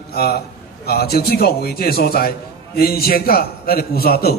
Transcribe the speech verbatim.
啊啊，净水库位这个所在，沿线甲咱的龟山岛